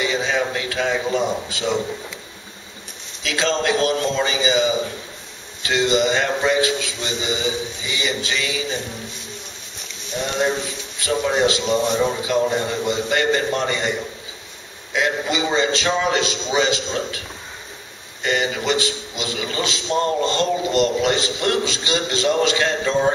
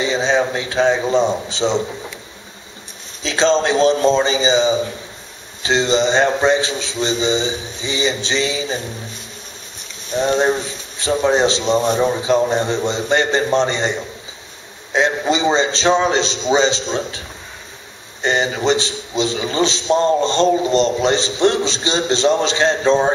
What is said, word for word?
and have me tag along. So he called me one morning uh, to uh, have breakfast with uh, he and Gene, and uh, there was somebody else along. I don't recall now who it was. It may have been Monty Hale. And we were at Charlie's restaurant, and which was a little small hole-in-the-wall place. The food was good, but it was always kind of dark.